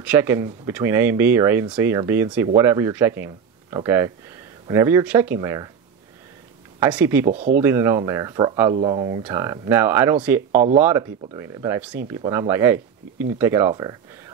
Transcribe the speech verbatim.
checking between A and B or A and C or B and C, whatever you're checking, okay? Whenever you're checking there, I see people holding it on there for a long time. Now, I don't see a lot of people doing it, but I've seen people, and I'm like, hey, you need to take it off there.